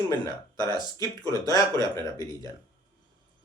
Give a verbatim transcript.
শুনবেন না, তারা স্কিপ করে দয়া করে আপনারা বেরিয়ে যান।